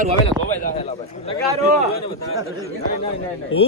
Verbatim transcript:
હવે ને ધોવાઈ જાહેલા ભાઈ ટકારો નહીં નહીં નહીં